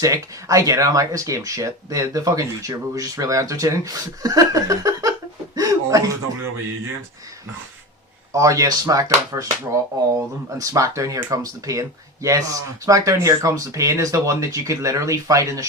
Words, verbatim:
dick. I get it. I'm like, this game's shit. The the fucking YouTuber was just really entertaining. Yeah. All like, the W W E games. No. Oh yes, SmackDown versus Raw, all of them, and SmackDown Here Comes the Pain. Yes, uh, SmackDown Here Comes the Pain is the one that you could literally fight in the